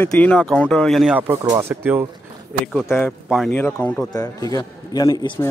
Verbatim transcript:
तीन अकाउंट यानी आप करवा सकते हो। एक होता है पायनियर अकाउंट होता है, ठीक है, यानी इसमें